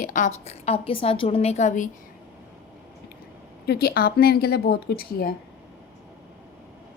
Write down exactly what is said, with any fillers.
आप आपके साथ जुड़ने का भी, क्योंकि आपने इनके लिए बहुत कुछ किया है।